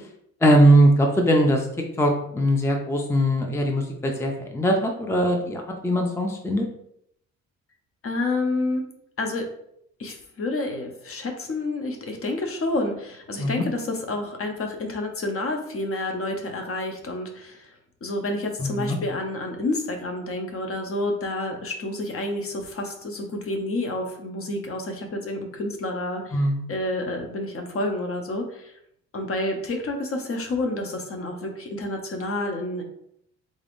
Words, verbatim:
Ähm, glaubst du denn, dass TikTok 'n sehr großen ja, die Musikwelt sehr verändert hat oder die Art, wie man Songs findet? Ähm, also, ich würde, äh, schätzen ich ich denke schon. Also, ich denke, Mhm. dass das auch einfach international viel mehr Leute erreicht und so, wenn ich jetzt zum Mhm. Beispiel an an Instagram denke oder so, da stoße ich eigentlich so fast so gut wie nie auf Musik, außer ich habe jetzt irgend 'n Künstler da Mhm. äh, äh, bin ich am Folgen oder so. Und bei TikTok ist das ja schon, dass das dann auch wirklich international in